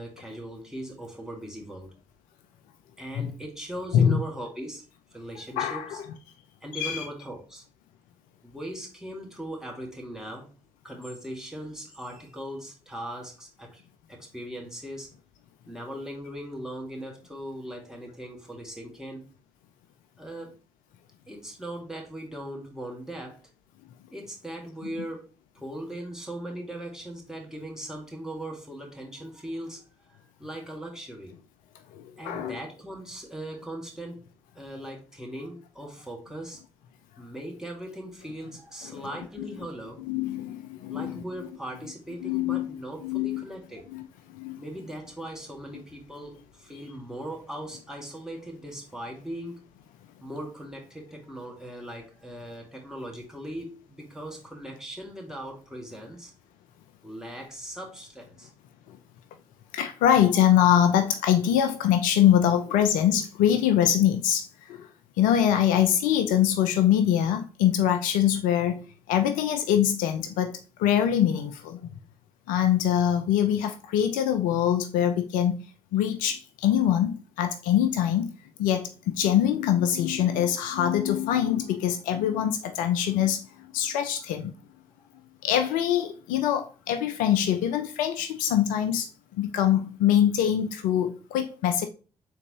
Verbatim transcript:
casualties of our busy world. And it shows in our hobbies, relationships, and even our thoughts. We skim through everything now: conversations, articles, tasks, ex- experiences, never lingering long enough to let anything fully sink in. Uh, it's not that we don't want depth, it's that we're pulled in so many directions that giving something our full attention feels like a luxury. And that cons- uh, constant uh, like thinning of focus make everything feels slightly hollow, like we're participating but not fully connecting. Maybe that's why so many people feel more aus- isolated despite being more connected techno- uh, like uh, technologically, because connection without presence lacks substance. Right, and uh, that idea of connection without presence really resonates. You know, and I, I see it on social media interactions where everything is instant but rarely meaningful. And uh, we, we have created a world where we can reach anyone at any time, yet genuine conversation is harder to find because everyone's attention is stretched thin. Every, you know, every friendship, even friendships sometimes become maintained through quick message